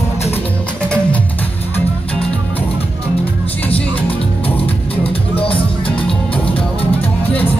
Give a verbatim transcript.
Gigi, you lost me. Yes.